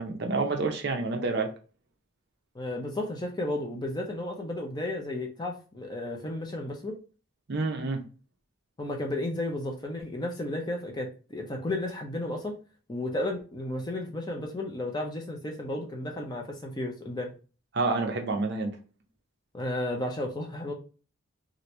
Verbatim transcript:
انت اول ما تقولش يعني، ولا انت ايه رايك؟ آه، بالظبط انا شايف كده برضه، وبالذات ان هم اصلا بداوا بدايه زي تعرف آه، فيلم ميشن امبوسيبل. امم. هم كانوا بادئين زيه بالظبط، فاهمني؟ نفس البدايه كده، فكانت فكل الناس حابينهم اصلا. وتقريبا الممثلين اللي في ميشن امبوسيبل، لو تعرف جيسون ستيسن برضه كان دخل مع فاست اند فيوريوس قدام. اه انا بحبه عامه جدا. انا بعشقه بصراحه.